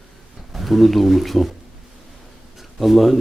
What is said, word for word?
Bunu da unutmam. Allah'ın